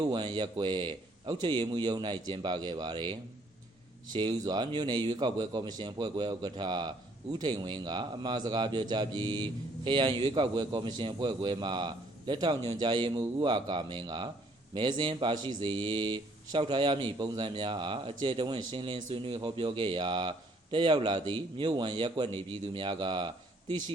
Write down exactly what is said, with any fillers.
ဝန်ရက်ကွယ်အောက်ချုပ်ရေးမှုယုံ၌ကျင်းပခဲ့ပါတယ်ရှေးဦးစွာမြို့နယ်ရွေးကောက်ပွဲကော်မရှင်အဖွဲ့ခွဲဥက္ကဋ္ဌဦးထိန်ဝင်းကအမှားစကားပြောကြားပြီးခရိုင်ရွေးကောက်ပွဲကော်မရှင်အဖွဲ့ခွဲမှလက်ထောက်ညွှန်ကြားရေးမှူးဦးအာကာမင်းကမဲစင်းပါရှိစေရေးလျှောက်ထားရမည့်ပုံစံများအားအကျယ်တဝင့်ရှင်းလင်းဆွေးနွေးဟောပြောခဲ့ရာတက်ရောက်လာသည့်မြို့ဝန်ရက်ကွက်နေပြည်သူများကသိရှိ